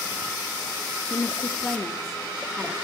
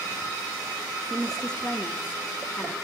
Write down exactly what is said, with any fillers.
Je ne sais pas.